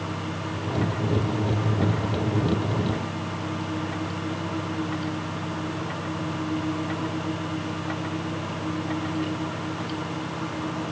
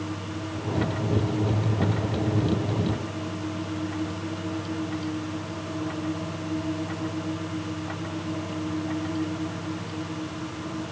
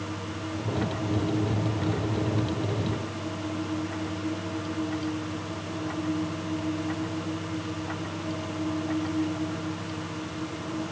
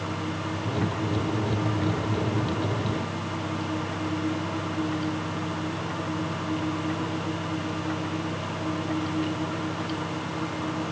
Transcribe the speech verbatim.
(no speech)